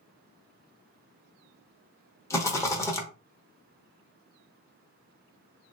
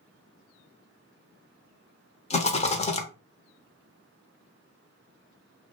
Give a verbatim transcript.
(no speech)